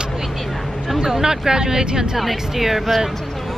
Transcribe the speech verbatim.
I'm not graduating until next year, but